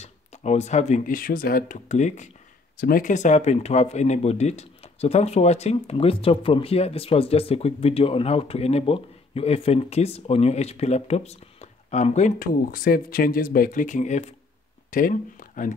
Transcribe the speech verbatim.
I was having issues. I had to click. So in my case, I happen to have enabled it. So thanks for watching. I'm going to stop from here. This was just a quick video on how to enable your F N keys on your H P laptops. I'm going to save changes by clicking F ten and